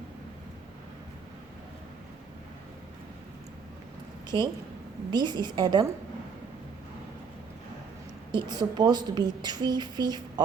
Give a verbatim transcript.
Okay, this is Adam. It's supposed to be three fifths